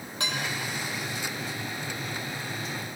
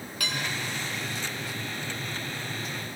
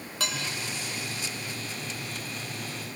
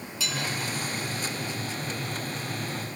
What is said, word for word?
(no speech)